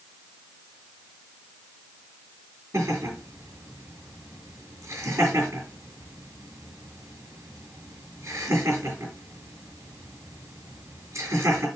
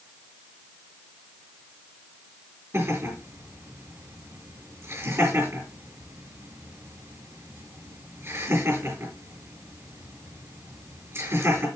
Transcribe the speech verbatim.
(no speech)